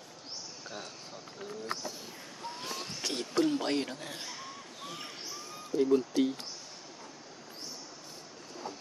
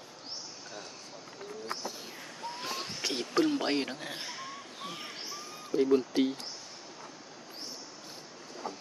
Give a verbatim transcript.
kỳ bưng bay đó nghe bay buồn tì